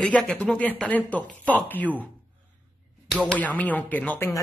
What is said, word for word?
que diga que tú no tienes talento, fuck you. Yo voy a mí aunque no tenga